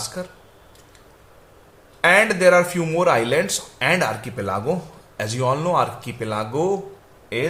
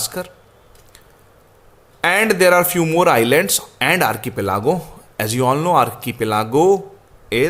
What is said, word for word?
and there are few more islands and archipelago. As you all know, archipelago is